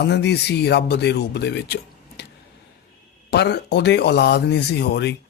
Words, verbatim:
ਮੰਨਦੀ ਸੀ ਰੱਬ ਦੇ ਰੂਪ ਦੇ ਵਿੱਚ, ਪਰ ਉਹਦੇ ਔਲਾਦ नहीं सी हो रही।